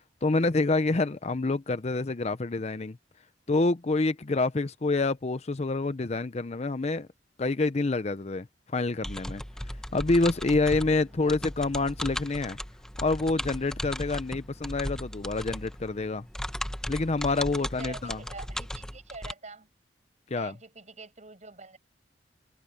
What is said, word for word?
तो मैंने देखा कि यार हम लोग करते थे जैसे ग्राफिक डिजाइनिंग, तो कोई एक ग्राफिक्स को या पोस्टर्स वगैरह को डिज़ाइन करने में हमें कई कई दिन लग जाते थे फाइनल करने में। अभी बस एआई में थोड़े से कमांड्स लिखने हैं और वो जनरेट कर देगा, नहीं पसंद आएगा तो दोबारा जनरेट कर देगा। लेकिन हमारा वो होता नहीं था। क्या? चैट जीपीटी के थ्रू जो बन